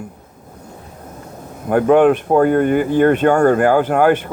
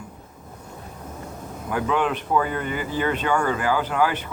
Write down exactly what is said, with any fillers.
My brother's four year, years younger than me. I was in high school.